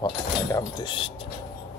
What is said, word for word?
I got just